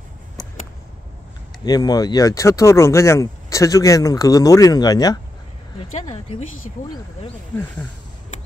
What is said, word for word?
예, 뭐, 야, 첫 홀은 그냥 쳐주기에는 그거 노리는 거 아니야? 넓잖아. 백오십씩 보기보다 넓어요.